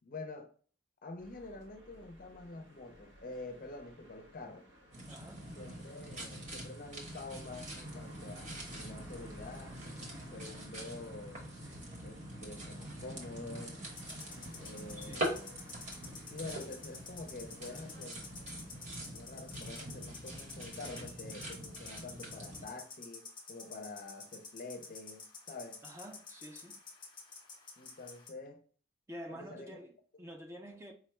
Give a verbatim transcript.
Bueno, a mí generalmente me gustan más las motos, eh, perdón, disculpa, los carros. Ajá. Siempre, siempre me han gustado más en cuanto a la seguridad, por ejemplo, este, son cómodos, eh, y bueno, el tercero es como que puedes hacer, no es raro, puedes hacer más cosas con el carro, que te que funciona tanto para taxi como para hacer flete, ¿sabes? Ajá, sí, sí. Entonces, Y además no te, pensaría que, tien- no te tienes que